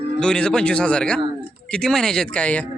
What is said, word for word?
दोन्हीचं पंचवीस हजार का? किती महिन्याचे आहेत काय या?